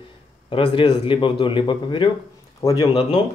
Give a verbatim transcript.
разрезать либо вдоль, либо поперек. Кладем на дно.